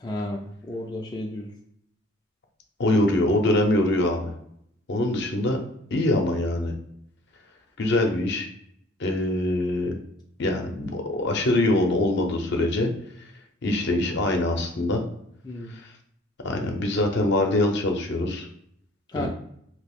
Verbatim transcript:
Ha, orada şey diyorsun. O yoruyor. O dönem yoruyor abi. Onun dışında iyi ama yani. Güzel bir iş. Ee, yani bu aşırı yoğun olmadığı sürece işle iş aynı aslında. Hmm. Aynen. Biz zaten vardiyalı çalışıyoruz. Ha,